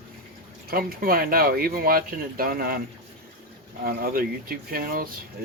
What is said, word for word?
Come to find out, even watching it done on on other YouTube channels,